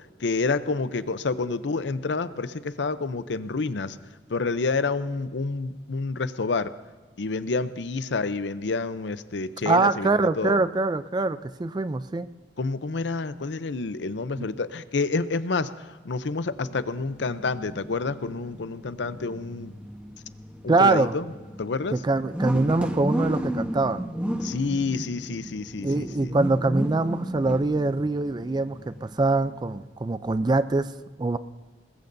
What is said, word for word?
que era como que, o sea, cuando tú entrabas parecía que estaba como que en ruinas, pero en realidad era un, un, un restobar y vendían pizza y vendían este, chelas Ah, y vendían de claro, todo. claro, claro, claro, que sí fuimos, sí. ¿Cómo, cómo era? ¿Cuál era el, el nombre ahorita? Que es, es más, nos fuimos hasta con un cantante, ¿te acuerdas? Con un, con un cantante, un, un Claro, peladito, ¿te que acuerdas? ca- caminamos con uno de los que cantaban. Sí, sí, sí, sí, sí, sí, Y, y sí. cuando caminamos a la orilla del río y veíamos que pasaban con, como con yates o